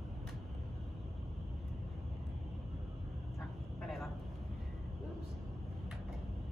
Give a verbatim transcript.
ไปไหนแล้ว